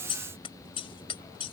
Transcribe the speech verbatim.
(no speech)